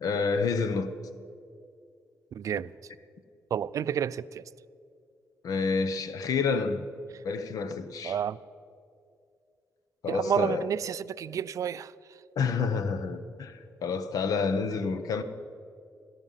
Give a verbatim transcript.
آه هيزل نوت. جامد. خلاص انت كده كسبت يا اسطى. ماشي اخيرا، بقالي كتير ما كسبتش. آه. كده خلاص مره من نفسي اسيب لك الجيم شويه. خلاص تعالى ننزل ونكمل.